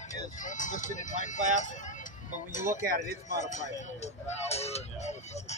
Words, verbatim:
is listed in my class, but when you look at it, it's modified.